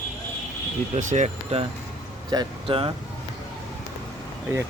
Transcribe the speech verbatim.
এই পাশে একটা, চারটা, এই